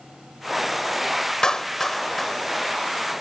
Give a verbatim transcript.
(no speech)